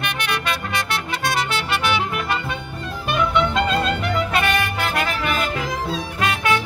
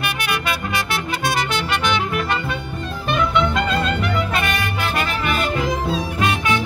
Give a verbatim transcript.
(no speech)